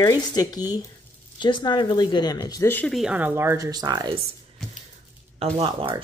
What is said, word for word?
Very sticky, just not a really good image. This should be on a larger size, a lot larger.